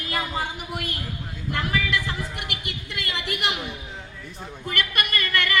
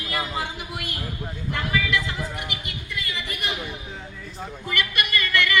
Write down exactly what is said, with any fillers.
മറന്നുപോയി. നമ്മളുടെ സംസ്കൃതിക്ക് ഇത്രയധികം കുഴപ്പങ്ങൾ വരാൻ